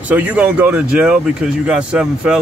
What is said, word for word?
So you gonna go to jail because you got seven felonies?